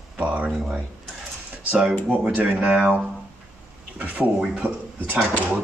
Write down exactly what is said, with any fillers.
bar anyway. So what we're doing now, before we put the tag board